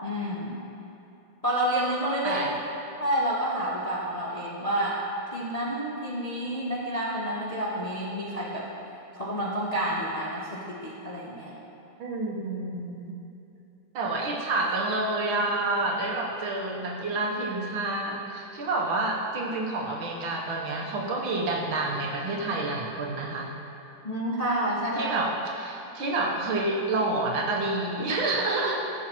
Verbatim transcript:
อืมพอเราเรียนรู้เขาเรื่อยๆใช่เราก็หาโอกาสของเราเองว่าทีมนั้นทีมนี้นักกีฬาคนนั้นนักกีฬาคนนี้มีใครแบบเขากำลังต้องการอยู่ไหมนักสถิติอะไรอย่างเงี้ยอืมอืมอืมแต่ว่าอิจฉาจังเลยอ่ะได้แบบเจอแบบนักกีฬาทีมชาติที่แบบว่าจริงๆของอเมริกาตอนเนี้ยเขาก็มีดังๆในประเทศไทยหลายคนนะคะ อืมค่ะใช่ไหมที่แบบที่แบบเฮ้ยหล่อหน้าตาดี